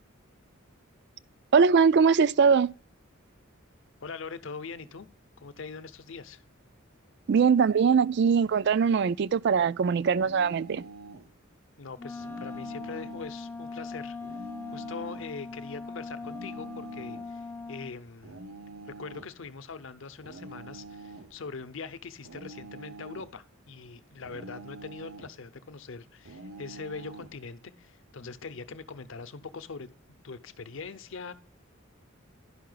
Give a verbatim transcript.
Hola Juan, ¿cómo has estado? Hola Lore, ¿todo bien? ¿Y tú? ¿Cómo te ha ido en estos días? Bien, también aquí encontrando un momentito para comunicarnos nuevamente. No, pues para mí siempre es un placer. Justo eh, quería conversar contigo porque em, recuerdo que estuvimos hablando hace unas semanas sobre un viaje que hiciste recientemente a Europa y la verdad no he tenido el placer de conocer ese bello continente. Entonces quería que me comentaras un poco sobre tu experiencia.